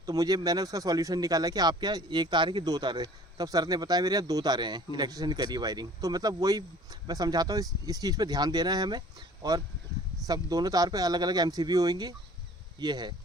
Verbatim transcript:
तो मुझे मैंने उसका सॉल्यूशन निकाला कि आप क्या एक तार है कि दो तार है, तब सर ने बताया मेरे यहाँ दो तारें हैं, इलेक्ट्रिशियन ने करी वायरिंग। तो मतलब वही मैं समझाता हूँ, इस इस चीज़ पे ध्यान देना है हमें, और सब दोनों तार पे अलग अलग एमसीबी होंगी, ये है।